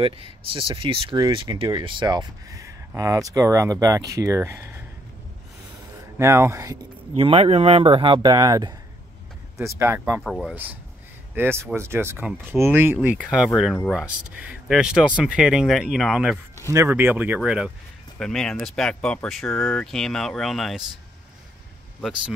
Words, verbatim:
It's just a few screws. You can do it yourself. Uh, let's go around the back here. Now, you might remember how bad this back bumper was. This was just completely covered in rust. There's still some pitting that, you know, I'll never never be able to get rid of. But man, this back bumper sure came out real nice. Looks